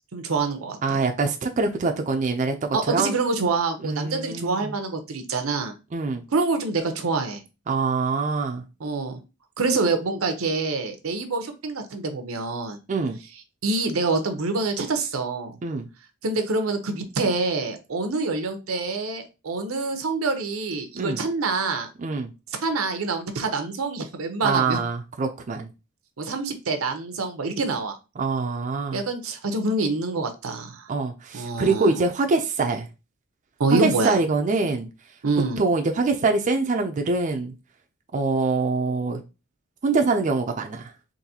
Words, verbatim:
좀 좋아하는 것 같아. 아, 약간 스타크래프트 같은 거 언니 옛날에 했던 것처럼? 어, 그치, 그런 거 좋아하고, 음. 남자들이 좋아할 만한 것들이 있잖아. 음. 그런 걸 좀 내가 좋아해. 아. 어. 그래서 왜 뭔가 이렇게 네이버 쇼핑 같은 데 보면, 음. 이, 내가 어떤 물건을 찾았어. 음. 근데 그러면 그 밑에 어느 연령대에 어느 성별이 이걸 음. 찾나, 음. 사나, 이게 나오는데 다 남성이야, 웬만하면. 아, 그렇구만. 뭐 삼십 대 남성 뭐 이렇게 나와. 어. 약간 아주 그런 게 있는 것 같다. 어. 어. 그리고 이제 화개살. 어, 화개살 이거는 음. 보통 이제 화개살이 센 사람들은 어 혼자 사는 경우가 많아.